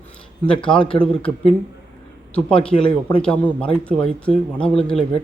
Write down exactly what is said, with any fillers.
இந்த காலக்கெடுவிற்கு பின் துப்பாக்கிகளை ஒப்படைக்காமல் மறைத்து வைத்து வனவிலங்குகளை